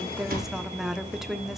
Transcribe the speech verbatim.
There is not a matter between the